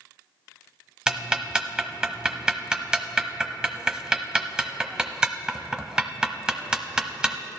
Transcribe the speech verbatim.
(no speech)